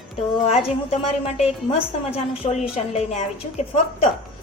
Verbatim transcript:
તો આજે હું તમારી માટે એક મસ્ત મજાનું સોલ્યુશન લઈને આવી છું કે ફક્ત